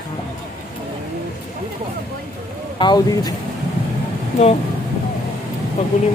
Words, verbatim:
Tao dito. No. Pag